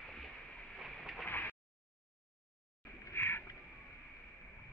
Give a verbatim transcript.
(no speech)